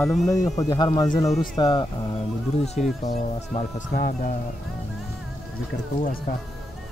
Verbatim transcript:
معلوم نه دی خو د هر منځ نه وروسته د درود شریف او اسماء الحسنا د ذکر کوو اذکار